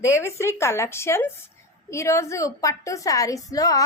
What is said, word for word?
Devi Sri collections ఈరోజు పట్టు శారీస్లో